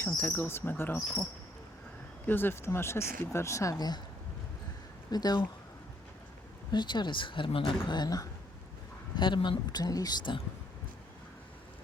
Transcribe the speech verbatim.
tysiąc ósmego roku Józef Tomaszewski w Warszawie wydał życiorys Hermana Cohena. Herman, uczeń lista.